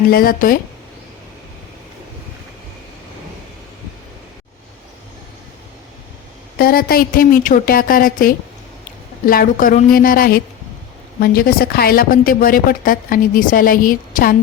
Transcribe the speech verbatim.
आणला जातोय. तर आता इथे मी छोट्या आकाराचे लाडू करून घेणार आहेत, म्हणजे कसं खायला पण ते बरे पडतात आणि दिसायलाही छान